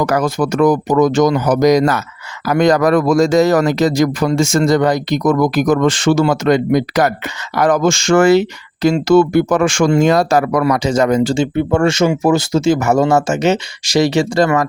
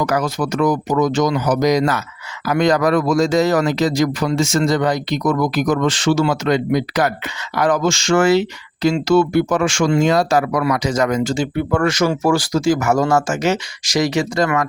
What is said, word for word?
কাগজপত্র প্রয়োজন হবে না। আমি আবারও বলে দেই, অনেকে যে ফোন দিচ্ছেন যে ভাই কি করব কি করব, শুধুমাত্র অ্যাডমিট কার্ড। আর অবশ্যই কিন্তু প্রিপারেশন নিয়ে তারপর মাঠে যাবেন। যদি প্রিপারেশন প্রস্তুতি ভালো না থাকে সেই ক্ষেত্রে মাঠ